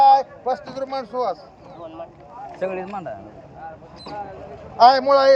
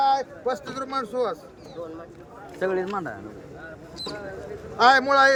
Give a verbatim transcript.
पस्तीस रुपये सुवास सगळीच मांडा आहे मुळा